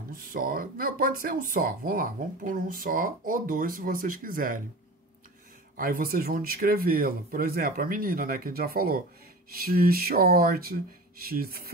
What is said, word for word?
Um só. Não, pode ser um só. Vamos lá, vamos pôr um só ou dois se vocês quiserem. Aí vocês vão descrevê-la. Por exemplo, a menina, né, que a gente já falou. She's short, she's